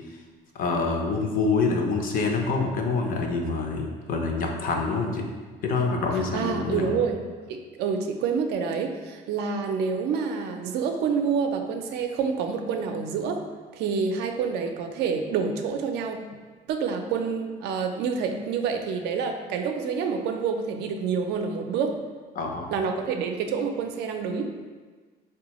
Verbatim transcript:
ờ, quân vua với lại quân xe nó có một cái mối quan hệ gì mà gọi là nhập thành đúng không chị? Cái đó hoạt động như sao chị À, ừ đúng rồi. Chị, ừ, chị quên mất cái đấy, là nếu mà giữa quân vua và quân xe không có một quân nào ở giữa thì hai quân đấy có thể đổi chỗ cho nhau. Tức là quân ờ, như thế như vậy thì đấy là cái lúc duy nhất mà quân vua có thể đi được nhiều hơn là một bước, ờ là nó có thể đến cái chỗ mà quân xe đang đứng.